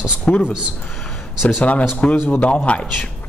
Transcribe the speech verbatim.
essas curvas, selecionar minhas curvas e vou dar um hide.